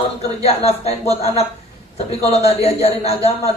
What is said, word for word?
kerja, nafkahin buat anak. Tapi kalau nggak diajarin agama